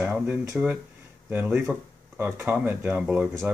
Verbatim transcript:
sound into it, then leave a, a comment down below, because I